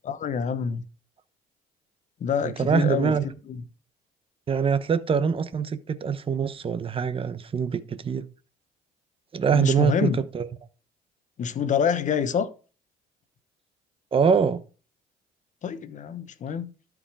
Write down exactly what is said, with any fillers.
اه يا عم، لا انت رايح كتير قوي كتير دماغك. قوي. يعني هتلاقي الطيران اصلا سكة الف ونص ولا حاجة، الفين بالكتير. رايح مش دماغك مهم. ركب طيران. مش م- ده رايح جاي صح؟ اه. طيب يا عم مش مهم.